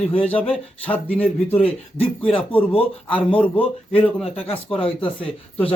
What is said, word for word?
হয়ে যাবে, সাত দিনের ভিতরে দীপ কইরা পড়বো আর মরবো, এরকম একটা কাজ করা হইতেছে। তো